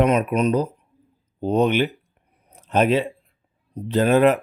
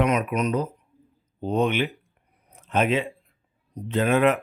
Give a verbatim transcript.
ಮಾಡಿಕೊಂಡು ಹೋಗಲಿ. ಹಾಗೆ ಜನರ